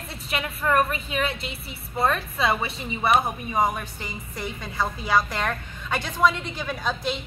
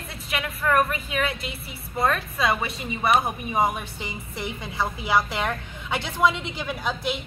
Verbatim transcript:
It's Jennifer over here at J C Sports, uh, wishing you well, hoping you all are staying safe and healthy out there. I just wanted to give an update